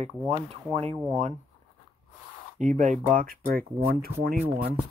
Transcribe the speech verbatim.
one twenty-one, eBay box break one twenty-one.